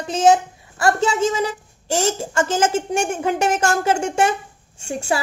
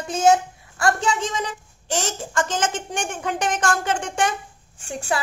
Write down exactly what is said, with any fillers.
Clear. अब क्या given है, एक अकेला कितने घंटे में काम कर देता है, सिक्स